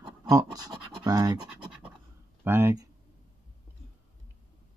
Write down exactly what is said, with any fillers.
pot, bag, bag,